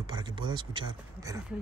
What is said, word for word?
para que pueda escuchar. Espera.